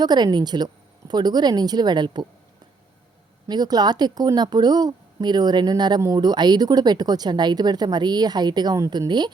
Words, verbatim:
ఒక రెండించులు పొడుగు, రెండించులు వెడల్పు. మీకు క్లాత్ ఎక్కువ ఉన్నప్పుడు మీరు రెండున్నర మూడు ఐదు కూడా పెట్టుకోవచ్చండి. ఐదు పెడితే మరీ హైట్గా ఉంటుంది.